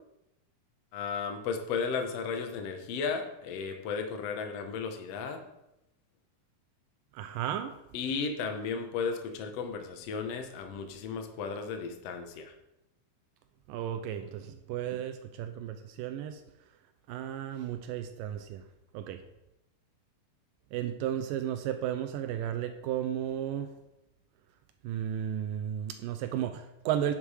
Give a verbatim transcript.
Ah, pues puede lanzar rayos de energía, eh, puede correr a gran velocidad Ajá. y también puede escuchar conversaciones a muchísimas cuadras de distancia. Ok, entonces puede escuchar conversaciones a mucha distancia. Ok. Entonces, no sé, podemos agregarle como... mm, no sé, como cuando él